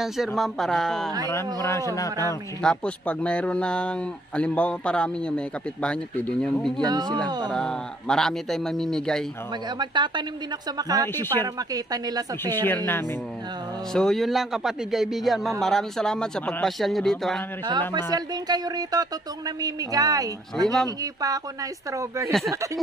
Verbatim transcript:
Sir, ma'am, para maraming maraming salamat. Tapos pag mayroon ng halimbawa parami nyo, may kapitbahay nyo, pwede nyo bigyan oh. sila para marami tayong mamimigay. Oh. Mag, magtatanim din ako sa Makati para makita nila sa terrace namin. Oh. Oh. So yun lang kapatid kaibigan, ma'am, maraming salamat sa pagpasyal nyo dito. Oh, ha. Oh, pasyal din kayo rito, totoong namimigay. Oh. Sige, ma'am. Hihingi pa ako na strawberry sa kanya.